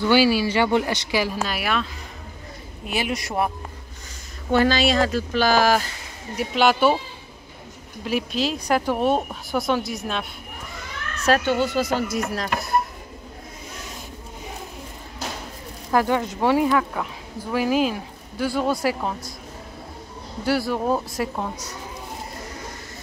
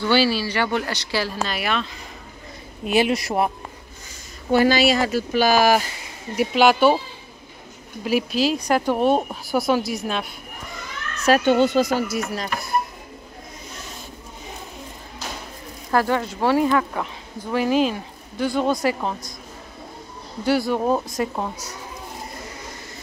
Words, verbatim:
زوينين. جابوا الاشكال هنايا هي لو شوا. وهنايا هاد البلا دي بلاطو بلي بي سبعة يورو تسعة وتسعين سبعة يورو تسعة وتسعين. هادو عجبوني هكا زوينين. اثنين يورو خمسين اثنين يورو خمسين.